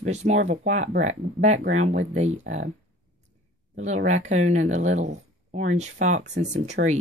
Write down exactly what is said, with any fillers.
it's more of a white background with the, uh, the little raccoon and the little orange fox and some trees.